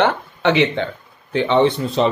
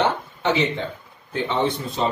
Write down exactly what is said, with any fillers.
अगेतर। ते आओ इसनूं सॉल्व